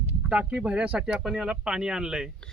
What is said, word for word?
टाकी भरण्यासाठी आपण याला पाणी आणलंय.